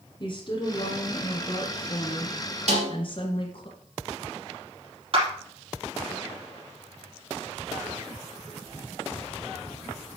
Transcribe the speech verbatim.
He stood alone in a dark corner and suddenly closed.